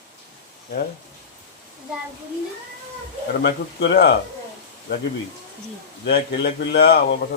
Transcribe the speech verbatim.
হ্যাঁ এটা মেকআপ করে রাখবি যে খেলে খুললা আমার